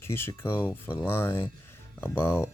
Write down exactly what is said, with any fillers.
Keisha Cole for lying about